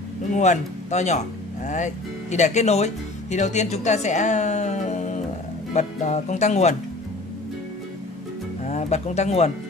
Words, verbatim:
nút nguồn to nhỏ. Đấy. Thì để kết nối thì đầu tiên chúng ta sẽ bật uh, công tắc nguồn. À, bật công tắc nguồn.